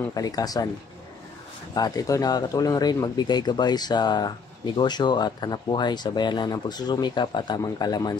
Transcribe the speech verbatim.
kalikasan. At ito nakakatulong rin magbigay gabay sa negosyo at hanapbuhay sa bayanan ng pagsusumikap at tamang kalaman